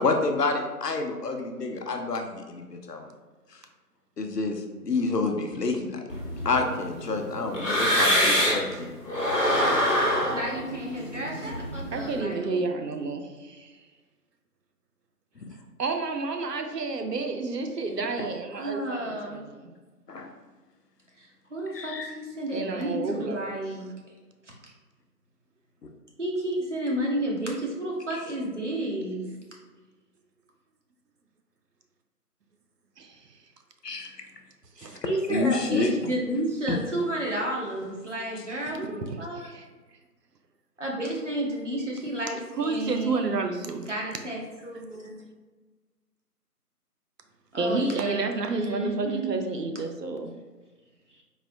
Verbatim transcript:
One thing about it, I ain't an ugly nigga. I know I can get any bitch out. It's just, these hoes be flaky. Like, I can't trust, I don't know what's my bitch. Now you can't hear the girl, shut the fuck up. I can't even hear y'all no more. Oh my mama, I can't, bitch. This shit dying. My uh, who the fuck is he sending money to? Like, he keeps sending money to bitches. Who the fuck is this? He sent a bitch Denisha two hundred dollars. Like, girl, who the fuck? A bitch named Denisha, she likes who he sent two hundred dollars to? Got a tattoo. And he, and that's not his motherfucking cousin either, so.